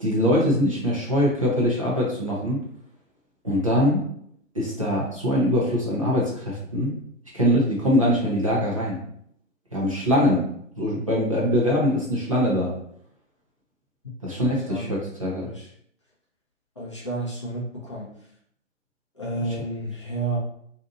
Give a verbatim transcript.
Die Leute sind nicht mehr scheu, körperliche Arbeit zu machen. Und dann ist da so ein Überfluss an Arbeitskräften. Ich kenne Leute, die kommen gar nicht mehr in die Lager rein. Die haben Schlangen. So beim, beim Bewerben ist eine Schlange da. Das ist schon heftig Ja, heutzutage. ich, habe ich gar nicht so mitbekommen. Ähm, ja.